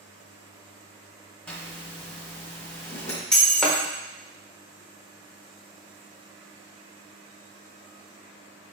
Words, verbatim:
(no speech)